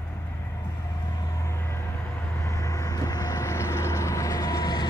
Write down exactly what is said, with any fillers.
(no speech)